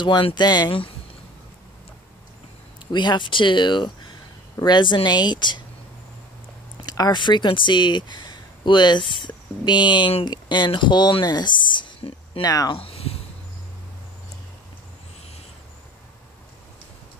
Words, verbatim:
one thing. We have to resonate our frequency with being in wholeness now.